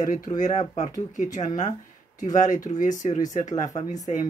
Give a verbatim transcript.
retrouveras partout que tu en as. Tu vas retrouver ces recettes. La famille, c'est